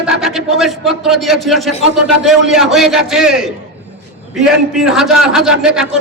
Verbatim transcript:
তাকে প্রবেশপত্র দিয়েছিল সে কতটা দেউলিয়া হয়ে গেছে। বিএনপির হাজার হাজার নেতা